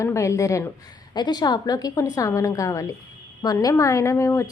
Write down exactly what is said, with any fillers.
బయలుదేరాను. అయితే షాప్లోకి కొన్ని సామానం కావాలి. మొన్నే మా ఆయన మేము వచ్చి